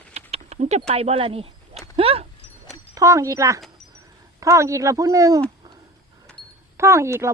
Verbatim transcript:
มันจะไปบ่ล่ะนี่ฮะท้องอีกล่ะท้องอีกละผู้หนึ่งท้องอีกละ